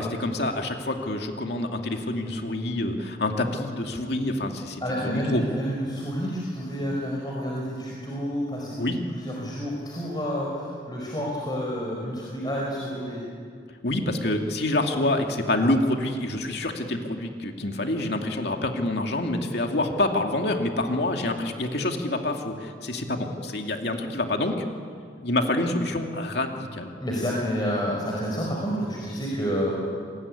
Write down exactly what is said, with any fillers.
C'était comme ça à chaque fois que je commande un téléphone, une souris, heu, un tapis de souris, enfin c'est c'était Avec devenu trop. une une souris, tu pouvais, heu, carrément regarder des tutos, passer Oui. plusieurs jours pour, heu, le choix entre, heu, une souris A et une souris B. Oui, parce que si je la reçois et que c'est pas le produit et que je suis sûr que c'était le produit que qu'il me fallait, j'ai l'impression d'avoir perdu mon argent, de m'être fait avoir, pas par le vendeur, mais par moi. J'ai l'impression il y a quelque chose qui va pas, faut c'est c'est pas bon, c'est il y a il y a un truc qui va pas. Donc, il m'a fallu une solution radicale. Mais ça, mais, heu, c'est intéressant par contre que tu disais que